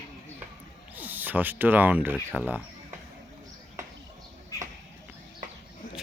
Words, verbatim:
ষষ্ঠ রাউন্ডের খেলা।